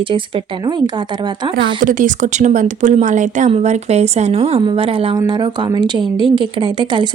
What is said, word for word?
చేసి పెట్టాను. ఇంకా ఆ తర్వాత రాత్రి తీసుకొచ్చిన బంతిపూల మాల అయితే అమ్మవారికి వేసాను. అమ్మవారు ఎలా ఉన్నారో కామెంట్ చేయండి. ఇంక ఇక్కడైతే కలిసి